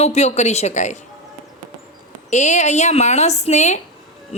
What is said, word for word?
ઉપયોગ કરી શકાય. એ અહીંયા માણસને